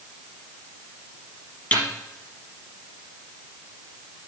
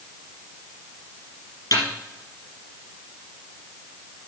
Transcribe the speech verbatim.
(no speech)